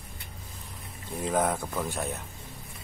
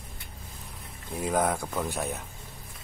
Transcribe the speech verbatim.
Inilah kebun saya.